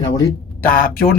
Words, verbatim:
ဒါပေါ့လေဒါပြော